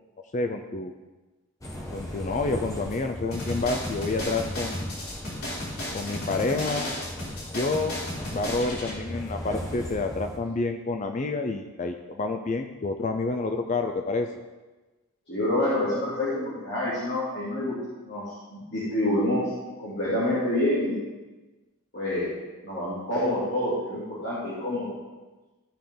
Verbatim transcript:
no sé, con tu, con tu novio, con tu amiga, no sé con quién vas, yo voy atrás con, con mi pareja, yo, va Robert también en la parte de atrás también con la amiga y ahí nos vamos bien, los otros amigos en el otro carro, ¿te parece? Sí, bro, me parece perfecto porque nada, ahí sí no- ahí nos, nos distribuimos completamente bien y pues nos vamos cómodos todos, que es lo importante y cómodo.